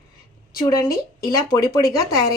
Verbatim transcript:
చూడండి ఇలా పొడి పొడిగా తయారై